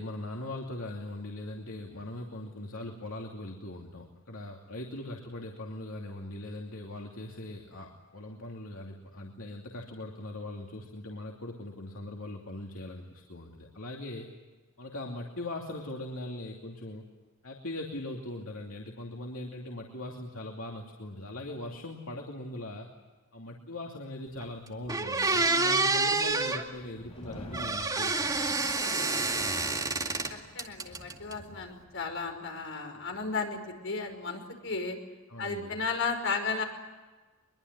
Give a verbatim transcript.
మన నాన్న వాళ్ళతో కానివ్వండి, లేదంటే మనమే కొన్ని కొన్నిసార్లు పొలాలకు వెళ్తూ ఉంటాం. అక్కడ రైతులు కష్టపడే పనులు కానివ్వండి, లేదంటే వాళ్ళు చేసే ఆ పొలం పనులు కానీ అంటే ఎంత కష్టపడుతున్నారో వాళ్ళని చూస్తుంటే మనకు కూడా కొన్ని కొన్ని సందర్భాల్లో పనులు చేయాలనిపిస్తూ ఉంటుంది. అలాగే మనకు ఆ మట్టి వాసన చూడంగానే కొంచెం హ్యాపీగా ఫీల్ అవుతూ ఉంటారండి. అంటే కొంతమంది ఏంటంటే మట్టి వాసన చాలా బాగా నచ్చుతూ ఉంటుంది. అలాగే వర్షం పడక ముందుల ఆ మట్టి వాసన అనేది చాలా బాగుంటుంది. ఎదుర్కొన్నారండి మట్టి వాసన చాలా ఆనందాన్ని ఇచ్చింది. అది మనసుకి అది అవునండి. తినాలా తాగాల